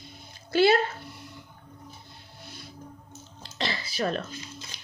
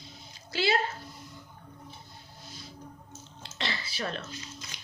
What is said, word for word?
Clear? चलो